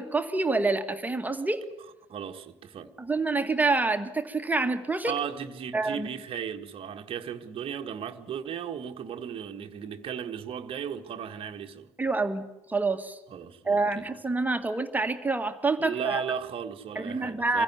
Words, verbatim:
coffee والّا لأ، فاهم قصدي؟ خلاص اتفقنا. أظن أنا كده اديتك فكرة عن الproject. اه دي دي دي brief هايل بصراحة، أنا كده فهمت الدنيا وجمعت الدنيا، وممكن برضو ن- ن- نتكلم الأسبوع الجاي ونقرر هنعمل إيه سوا. حلو أوي، خلاص. خلاص آآ أنا أوكي. حاسة إن أنا طوّلت عليك كده وعطّلتك، لا لا خالص ولا أي فأكلمك حاجة. بقى